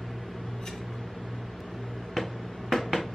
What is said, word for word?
(no speech)